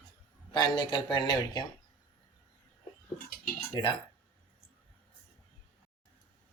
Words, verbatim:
പാനിലേക്ക് അല്പം എണ്ണ ഒഴിക്കാം, ഇടാം.